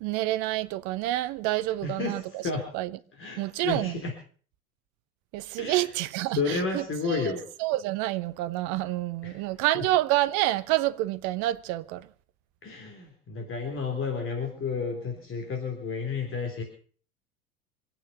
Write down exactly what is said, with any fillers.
寝れないとかね、大丈夫かなとか心配で。もちろん、いやすげえっていうか、それは普通すごいよ。そうじゃないのかな。うん、もう感情がね、家族みたいになっちゃうから。だから今思えばね、僕たち家族が犬に対して